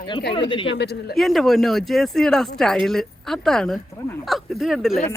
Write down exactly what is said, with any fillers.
എന്റെ പൊന്നോ ജെസിയുടെ സ്റ്റൈല് അതാണ് ഇത് കണ്ടില്ലേ.